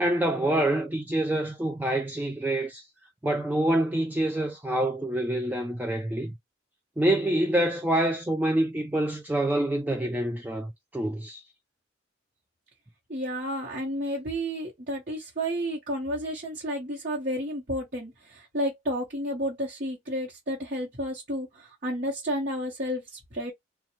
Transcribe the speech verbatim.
And the world teaches us to hide secrets, but no one teaches us how to reveal them correctly. Maybe that's why so many people struggle with the hidden truth, truths. Yeah, and maybe that is why conversations like this are very important. Like talking about the secrets that help us to understand ourselves better